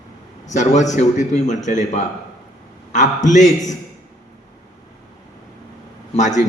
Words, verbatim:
सर्वात शेवटी तुम्ही म्हटलेले पा आपलेच माझे